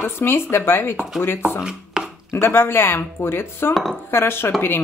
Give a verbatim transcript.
В смесь добавить курицу. Добавляем курицу, хорошо перемешиваем.